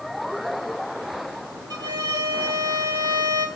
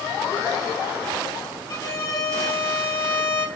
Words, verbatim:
(no speech)